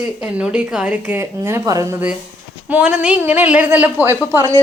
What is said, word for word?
എന്നോട് ഈ കാര്യമൊക്കെ ഇങ്ങനെ പറയുന്നത്? മോനെ നീ ഇങ്ങനെ അല്ലായിരുന്നല്ലോ പോയപ്പോൾ പറഞ്ഞത്.